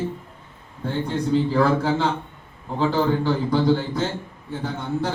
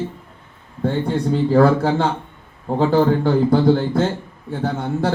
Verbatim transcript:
దయచేసి మీకు ఎవరికన్నా ఒకటో రెండో ఇబ్బందులు అయితే ఇక దాని అందరూ